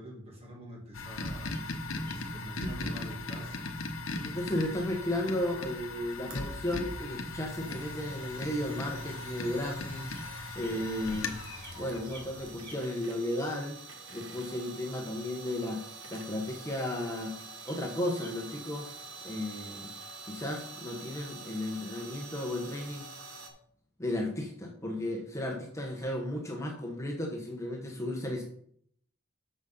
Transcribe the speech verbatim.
Empezar a monetizar Entonces le estás mezclando eh, la producción que ya se mete en el medio, el marketing, el branding, eh, bueno, un montón de cuestiones, lo legal, después el tema también de la, la estrategia, otra cosa, los chicos eh, quizás no tienen el entrenamiento o el training del artista, porque ser artista es algo mucho más completo que simplemente subirse al